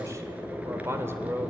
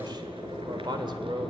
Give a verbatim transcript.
Or bought us for real.